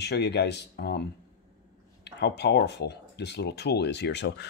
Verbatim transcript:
show you guys um, how powerful this little tool is here. So